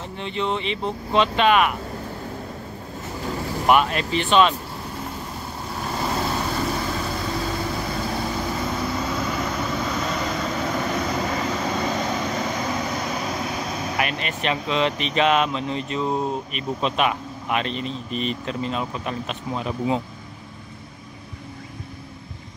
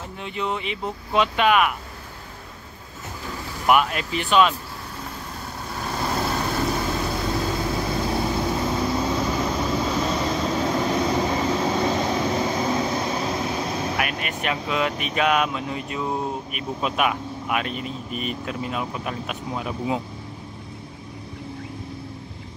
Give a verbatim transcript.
Menuju ibu kota Pak Epison. K N S yang ketiga menuju ibu kota hari ini di Terminal Kota Lintas Muara Bungo.